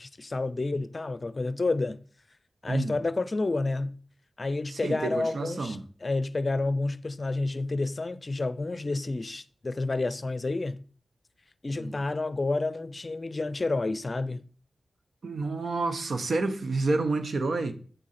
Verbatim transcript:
estalo dele e tal, aquela coisa toda, a Hum. história continua, né? Aí eles Sim, tem pegaram alguns, continuação. aí eles pegaram alguns personagens interessantes de alguns desses dessas variações aí e Hum. juntaram agora num time de anti-heróis, sabe? Nossa, sério? Fizeram um anti-herói?